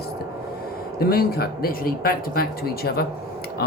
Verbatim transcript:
The moon cut, literally back to back to each other.